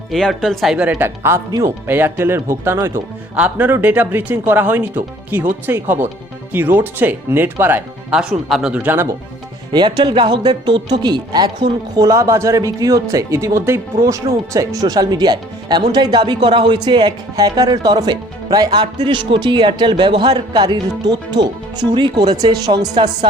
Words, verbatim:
Airtel cyber attack, আপনিও এয়ারটেলের ভোক্তা নয় তো? আপনারও ডেটা ব্রিচিং করা হয়নি তো? কি হচ্ছে এই খবর, কি রটছে নেট পাড়ায়, আসুন আপনাদের জানাবো। এয়ারটেল গ্রাহকদের তথ্য কি এখন খোলা বাজারে বিক্রি হচ্ছে? ইতিমধ্যেই প্রশ্ন উঠছে সোশ্যাল মিডিয়ায়। এমনটাই দাবি করা হয়েছে এক হ্যাকারের তরফে। প্রায় আটত্রিশ কোটি এয়ারটেল ব্যবহারকারীর তথ্য চুরি করেছে সংস্থা